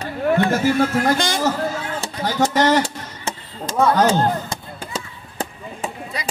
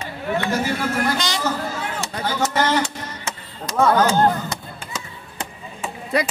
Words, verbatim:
Deketin nak kena kau. Ayo coba. Tahu.